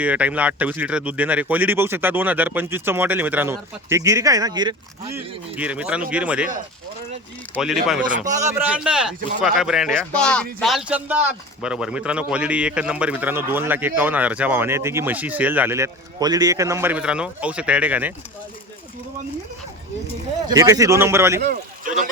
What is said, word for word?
टाइमला अठ्ठावीस लिटर दूध देणार आहे. क्वालिटी पाहू शकता, दोन हजार पंचवीसचं मॉडेल आहे मित्रांनो. हे गिर काय ना, गिर गिर मित्रांनो, गिर मध्ये क्वालिटी पाहा मित्रांनो. पुष्पा काय ब्रँड आहे बरोबर मित्रांनो. क्वालिटी एक नंबर मित्रांनो. दोन लाख एकावन्न हजारच्या भावाने ते की म्हशी सेल झालेल्या आहेत. क्वालिटी एक नंबर मित्रांनो, पाहू शकता या ठिकाणी. हे कशी दोन नंबर वाली, दोन नंबर